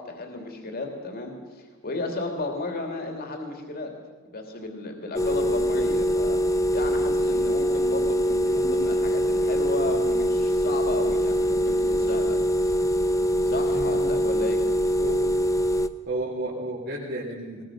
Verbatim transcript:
تحل مشكلات، تمام، وهي اساسا البرمجه ما الا حل مشكلات بس بالاكواد البرمجيه. يعني حاسس ان ممكن برضه تكون من ضمن الحاجات الحلوه ومش صعبه قوي، يعني ممكن تكون سهله. صح ولا ولا ايه؟ هو هو هو بجد يعني